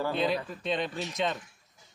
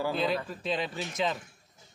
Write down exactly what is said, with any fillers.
तेरा तेरा एप्रिल चार